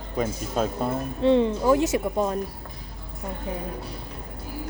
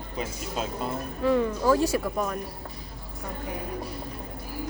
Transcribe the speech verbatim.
twenty-five pounds อืมโอ้ยี่สิบกว่าปอนด์โอเค